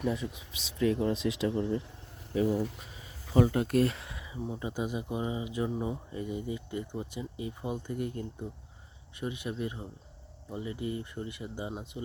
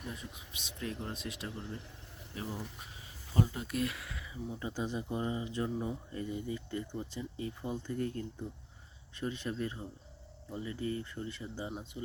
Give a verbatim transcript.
কীটনাশক স্প্রে করার চেষ্টা করবেন এবং ফলটাকে মোটা তাজা করার জন্য এই যে দেখতে পাচ্ছেন এই ফল থেকেই কিন্তু সরিষা বের হবে। অলরেডি সরিষার দানা চলে